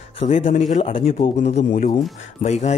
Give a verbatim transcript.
ഹൃദയധമനികൾ അടഞ്ഞു പോകുന്നത് മൂലവും വൈകാരിക